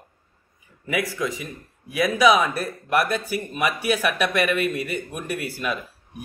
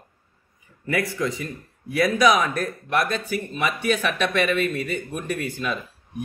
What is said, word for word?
Next question, எந்த ஆண்டு பகத்சிங் மத்திய சட்டப்பேரவை மீது குண்டு வீசினார்?